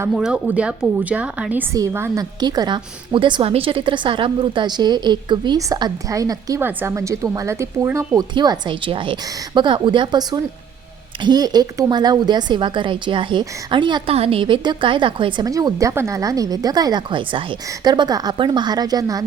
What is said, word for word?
त्यामुळं उद्या पूजा आणि सेवा नक्की करा. उद्या स्वामीचरित्र सारामृताचे एकवीस अध्याय नक्की वाचा, म्हणजे तुम्हाला ती पूर्ण पोथी वाचायची आहे. बघा, उद्यापासून ही एक तुम्हाला उद्या सेवा करायची आहे. आणि आता नैवेद्य काय दाखवायचं, म्हणजे उद्यापनाला नैवेद्य काय दाखवायचं आहे. तर बघा, आपण महाराजांना